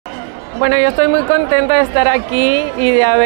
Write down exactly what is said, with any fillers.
Bueno, yo estoy muy contenta de estar aquí y de haber